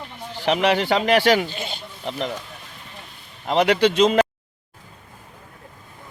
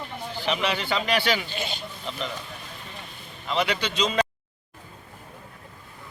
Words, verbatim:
সামনে আসেন, সামনে আসেন আপনারা, আমাদের তো জুম না।